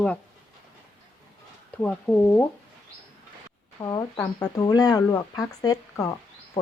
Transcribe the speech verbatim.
ลวกถั่วพูพอตำปลาทูแล้วลวกพักเสร็จก็